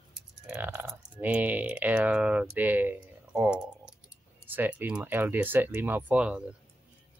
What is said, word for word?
Ya, ini L D O C lima L D C lima volt.